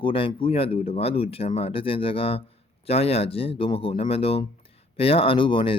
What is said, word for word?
ကိုယ်တိုင်ဖူးရသူတပါးသူထံမှတည်င်စကားကြားရခြင်းသို့မဟုတ်နံပါတ်သုံးဘုရားအာနုဘော်နှင့်